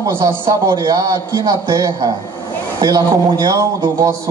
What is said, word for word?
Vamos a saborear aqui na terra, pela comunhão do vosso